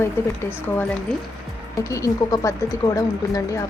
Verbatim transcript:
అయితే పెట్టేసుకోవాలండి. ఇంకొక పద్ధతి కూడా ఉంటుందండి. ఆ